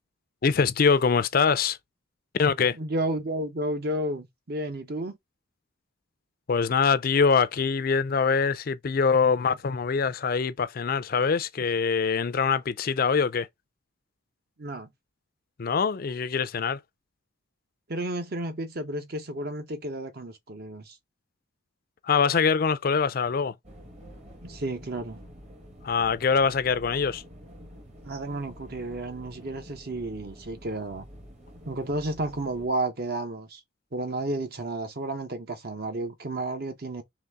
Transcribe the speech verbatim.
Dices, tío, ¿cómo estás? ¿Bien o qué? Yo, yo, yo, yo. Bien, ¿y tú? Pues nada, tío, aquí viendo a ver si pillo mazo movidas ahí para cenar, ¿sabes? Que entra una pizzita hoy o qué, No. ¿no? ¿Y qué quieres cenar? Quiero que me hacer una pizza, pero es que seguramente quedada con los colegas. Ah, vas a quedar con los colegas ahora luego. Sí, claro. Ah, ¿a qué hora vas a quedar con ellos? No tengo ni puta idea, ni siquiera sé si, si hay quedado. Aunque todos están como, guau, quedamos. Pero nadie ha dicho nada, seguramente en casa de Mario, que Mario tiene